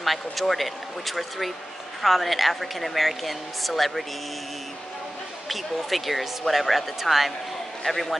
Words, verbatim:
Michael Jordan, which were three prominent African-American celebrity people, figures, whatever, at the time. Everyone